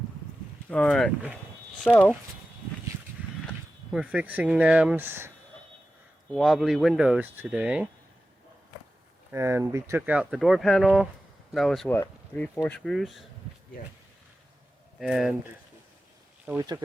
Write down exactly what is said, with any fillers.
Alright, so we're fixing Nam's wobbly windows today. And we took out the door panel. That was what? Three, four screws? Yeah. And so we took